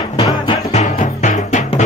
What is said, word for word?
(no speech)